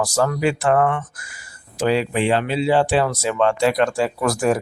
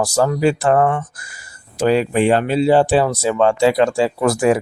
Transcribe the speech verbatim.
मौसम भी था तो एक भैया मिल जाते हैं, उनसे बातें करते कुछ देर।